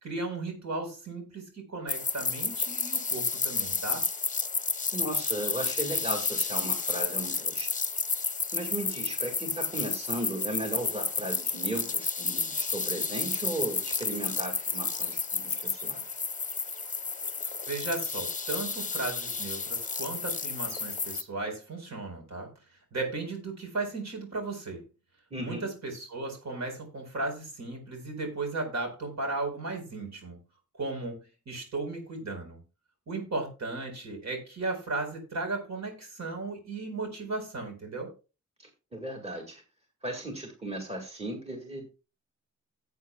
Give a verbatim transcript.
Criar um ritual simples que conecta a mente e o corpo também, tá? Nossa, eu achei legal associar uma frase a um gesto. Mas me diz, para quem está começando, é melhor usar frases neutras como estou presente ou experimentar afirmações mais pessoais? Veja só, tanto frases neutras quanto afirmações pessoais funcionam, tá? Depende do que faz sentido para você. Muitas Uhum. pessoas começam com frases simples e depois adaptam para algo mais íntimo, como estou me cuidando. O importante é que a frase traga conexão e motivação, entendeu? É verdade. Faz sentido começar simples e